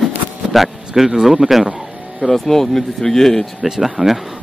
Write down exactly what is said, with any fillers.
Так, скажи, как зовут на камеру? Краснов Дмитрий Сергеевич. Дай сюда, ага.